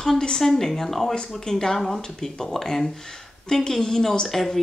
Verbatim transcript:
condescending and always looking down onto people and thinking he knows everything.